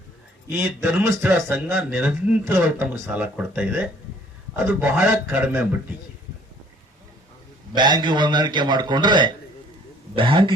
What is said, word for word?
ಈ ಧರ್ಮಸ್ಥಳ ಸಂಘ ನಿರಂತರವಾಗಿ ತಮಗೆ ಸಾಲ ಕೊಡ್ತಾ ಇದೆ. ಅದು ಬಹಳ ಕಡಿಮೆ ಬಡ್ಡಿಗೆ. ಬ್ಯಾಂಕ್ ಹೊಂದಾಣಿಕೆ ಮಾಡಿಕೊಂಡ್ರೆ ಬ್ಯಾಂಕ್